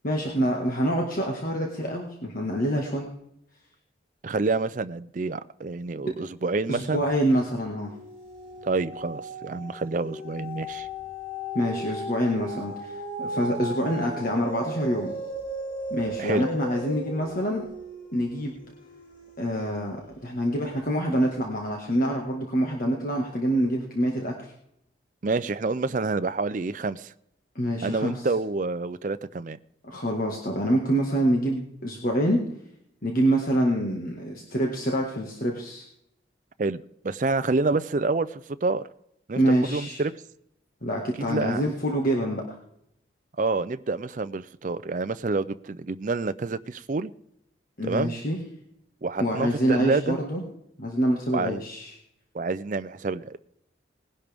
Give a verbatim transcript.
ماشي، احنا ما هنقعد شهر، شهر ده كتير قوي، احنا هنقللها شويه. تخليها مثلا قد ايه؟ يعني اسبوعين مثلا؟ اسبوعين مثلا، اه. طيب خلاص يا عم خليها اسبوعين ماشي. ماشي اسبوعين مثلا، فاسبوعين اكل يعني اربعتاشر يوم. ماشي، يعني حلو. احنا عايزين نجيب مثلا، نجيب آه احنا هنجيب، احنا كام واحد هنطلع معانا عشان نعرف برضو كام واحد هنطلع، محتاجين نجيب كمية الأكل. ماشي احنا قول مثلا هنبقى حوالي ايه، خمسة. ماشي انا وانت خمس. و... وتلاتة كمان. خلاص طب يعني ممكن مثلا نجيب أسبوعين، نجيب مثلا ستريبس، رايك في الستريبس؟ حلو، بس احنا خلينا بس الاول في الفطار، نفطر كل يوم ماشي. ستريبس؟ لا أكيد اكيد طبعا لا يا عايزين عم. فول وجبن بقى. اه نبدأ مثلا بالفطار، يعني مثلا لو جبت جبنا لنا كذا كيس فول. تمام. ماشي. وحطيناه في وعايزين عيش التلاجة. برضو، عايزين نعمل حساب وع... العيش. وعايزين نعمل حساب العيد.